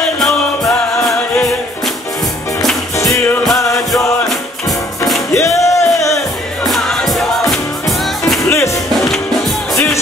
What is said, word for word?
Nobody steal my joy. Yeah.